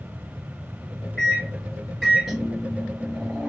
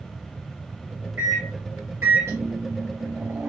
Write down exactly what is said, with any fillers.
(no speech)